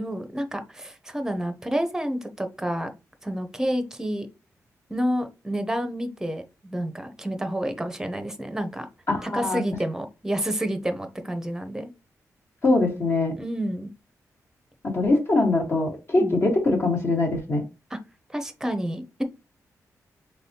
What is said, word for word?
そう、なんか、そうだな、プレゼントとか、そのケーキの値段見て、なんか決めた方がいいかもしれないですね。なんか、あ高すあ、ぎても、安すぎてもって感じなんで。そうですうね。ん。あとレストランだとケーキうん。出てくるかもしれないですね。あ、確かに。